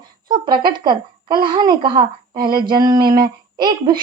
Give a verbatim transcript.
सो प्रकट कर। कल्हा ने कहा, पहले जन्म में मैं एक भिक्षु